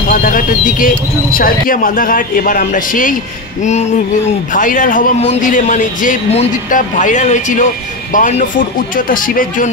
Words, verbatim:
মাদাঘাটের দিকে, সালকিয়া মাদাঘাট। এবার আমরা সেই ভাইরাল হওয়া মন্দিরে, মানে যে মন্দিরটা ভাইরাল হয়েছিল বাহান্ন ফুট উচ্চতা শিবের জন্য,